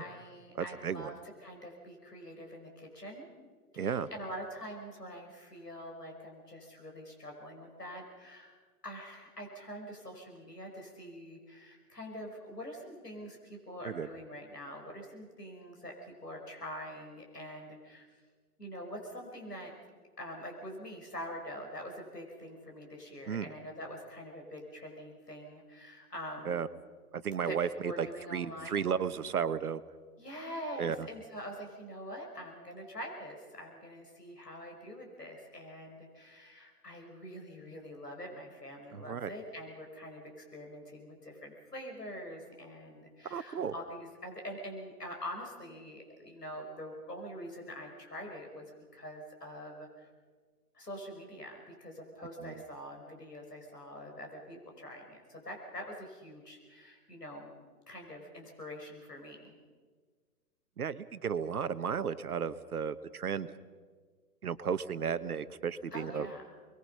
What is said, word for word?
I That's a I big love one. to kind of be creative in the kitchen. Yeah. And a lot of times when I feel like I'm just really struggling with that, I, I turn to social media to see kind of what are some things people are Very good. doing right now? What are some things that people are trying? And, you know, what's something that, um, like with me, sourdough, that was a big thing for me this year. Mm, And I know that was kind of a big trending thing um, yeah. I think my that wife people made, were like, doing three three online. loaves of sourdough. Yes, Yeah. and so I was like, "You know what? I'm gonna try this. I'm gonna see how I do with this," and I really, really love it. My family loves Alright. it, and we're kind of experimenting with different flavors and Oh, all cool. these and and and, uh, honestly, you know, the only reason I tried it was because of social media, because of posts I Mm. saw and videos I saw of other people trying it. So that that was a huge, you know, kind of inspiration for me. Yeah, you could get a lot of mileage out of the the trend, you know, posting that and especially Oh, being a yeah.